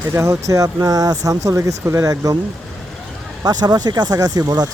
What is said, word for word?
এটা হচ্ছে আপনার শামসুল হক স্কুলের একদম পাশাপাশি কাছাকাছি বলা